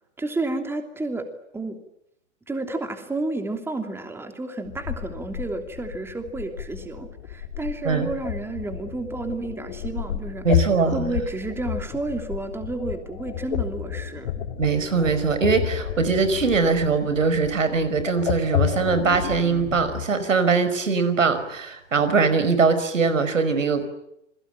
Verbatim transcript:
就虽然它这个，嗯，就是它把风已经放出来了，就很大可能这个确实是会执行，但是又让嗯，人忍不住抱那么一点希望，就是没错，会不会只是这样说一说，到最后也不会真的落实。没错，没错。因为我记得去年的时候，不就是他那个政策是什么三万八千英镑，三三万八千七英镑，然后不然就一刀切嘛，说你那个